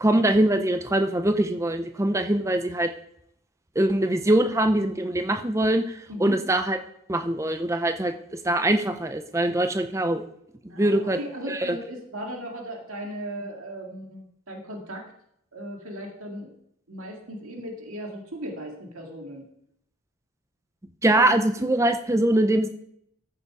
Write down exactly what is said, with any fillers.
kommen dahin, weil sie ihre Träume verwirklichen wollen. Sie kommen dahin, weil sie halt irgendeine Vision haben, die sie mit ihrem Leben machen wollen und es da halt machen wollen oder halt, halt es da einfacher ist, weil in Deutschland, klar, Hürde können... Also ist, war dann aber deine, ähm, dein Kontakt äh, vielleicht dann meistens eh mit eher so zugereisten Personen? Ja, also zugereist Personen, in dem